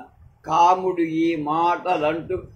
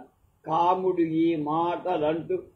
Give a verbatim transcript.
కాముడు ఈ మాటలంటూ